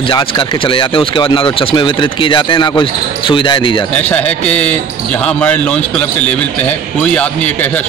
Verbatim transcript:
जांच करके चले जाते हैं, उसके बाद ना तो चश्मे वितरित किए जाते हैं ना कोई सुविधाएं दी जाती हैं। ऐसा है कि जहां हमारे लॉन्च क्लब के लेवल पे है, कोई आदमी एक ऐसा